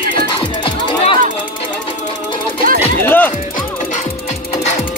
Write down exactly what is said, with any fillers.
Hello.